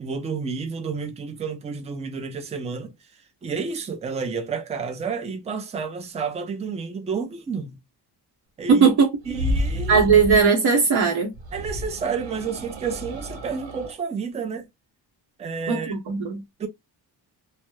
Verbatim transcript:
vou dormir, vou dormir tudo que eu não pude dormir durante a semana. E é isso, ela ia para casa e passava sábado e domingo dormindo. E, Às e vezes é necessário. é necessário, mas eu sinto que assim você perde um pouco sua vida, né? É, Concordo.